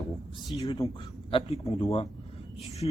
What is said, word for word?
Si je donc applique mon doigt sur